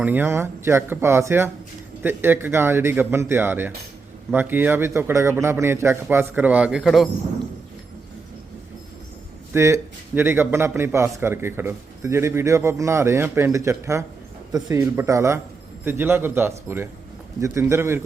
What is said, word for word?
ਹੋਣੀਆਂ ਵਾ ਚੈੱਕ ਪਾਸ ਆ ਤੇ ਇੱਕ ਗਾਂ ਜਿਹੜੀ ਗੱਬਨ ਤਿਆਰ ਆ। ਬਾਕੀ ਆ ਵੀ ਤੋਕੜਾ ਗੱਬਣਾ ਆਪਣੀਆਂ ਚੈੱਕ ਪਾਸ ਕਰਵਾ ਕੇ ਖੜੋ ਤੇ ਜਿਹੜੀ ਗੱਬਣ ਆਪਣੀ ਪਾਸ ਕਰਕੇ ਖੜੋ। ਤੇ ਜਿਹੜੀ ਵੀਡੀਓ ਆਪਾਂ ਬਣਾ ਰਹੇ ਆ ਪਿੰਡ ਚੱਠਾ, ਤਹਿਸੀਲ ਬਟਾਲਾ ਤੇ ਜ਼ਿਲ੍ਹਾ ਗੁਰਦਾਸਪੁਰ ਆ। ਜਤਿੰਦਰ ਵੀਰ